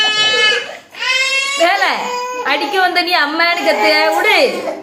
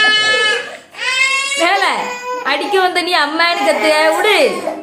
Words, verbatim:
அடிக்க வந்த நீ அம்மான்னு கத்து விடு.